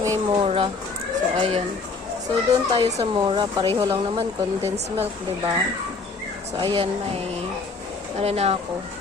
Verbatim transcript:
May Mora. So, ayan. So, doon tayo sa Mora. Pareho lang naman. Condensed milk, diba? So, ayan. May, ano na ako.